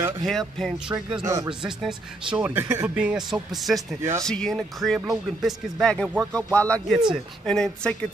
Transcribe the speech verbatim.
Hairpin triggers, no uh. resistance. Shorty, for being so persistent. Yep. She in the crib loading biscuits, bagging work up while I get it. And then take it